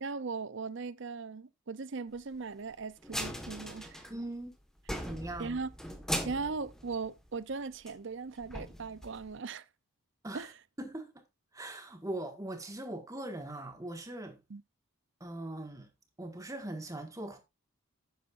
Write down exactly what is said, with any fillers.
然后我我那个我之前不是买那个 S Q 一 吗？嗯，怎么样？然后然后我我赚的钱都让他给败光了。我我其实我个人啊，我是，嗯，我不是很喜欢做空